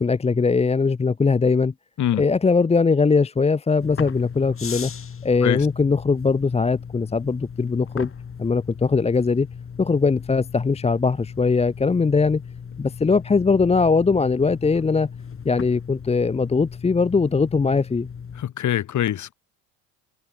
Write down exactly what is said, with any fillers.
تكون أكلة كده إيه، يعني مش بناكلها دايمًا، إمم. آآ أكلة برضه يعني غالية شوية، فمثلًا بناكلها كلّنا، آآ كويس. ممكن نخرج برضه ساعات، كنا ساعات برضه كتير بنخرج لمّا أنا كنت واخد الأجازة دي، نخرج بقى نتفسّح، نمشي على البحر شوية، كلام من ده يعني، بس اللي هو بحيث برضه إن أنا أعوّضهم عن الوقت إيه، اللي أنا يعني كنت مضغوط فيه برضه وضاغطهم معايا فيه. أوكي، كويس.